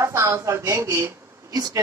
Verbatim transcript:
answer देंगे इस